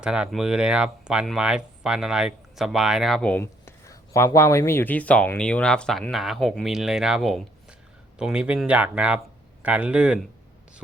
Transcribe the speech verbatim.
ถนัดมือเลยครับฟันไม้ฟันอะไรสบายนะครับผมความกว้างใบมีดอยู่ที่สองนิ้วนะครับสันหนาหกมิลเลยนะครับผมตรงนี้เป็นหยักนะครับการลื่น